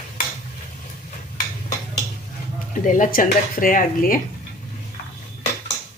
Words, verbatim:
ಇದೆಲ್ಲ ಚೆಂದಾಗಿ ಫ್ರೈ ಆಗಲಿ.